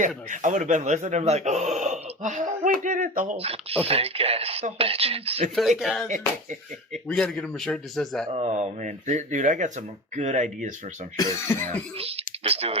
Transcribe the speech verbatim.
Yeah, I would have been listening and like, oh, we did it the whole okay. Fake ass bitches. Fake ass. We got to get him a shirt that says that. Oh man, dude, I got some good ideas for some shirts, man. Let's do it.